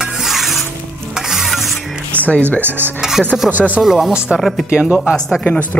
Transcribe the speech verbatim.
seis veces. Este proceso lo vamos a estar repitiendo hasta que nuestro